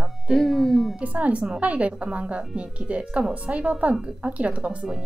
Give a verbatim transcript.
あって、でさらにその海外とか漫画人気で、しかもサイバーパンク、アキラとかもすごい人